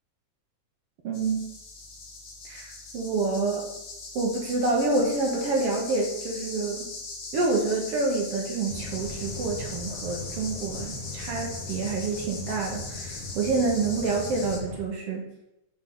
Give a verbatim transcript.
嗯，我我不知道，因为我现在不太了解，就是因为我觉得这里的这种求职过程和中国差别还是挺大的。我现在能了解到的就是。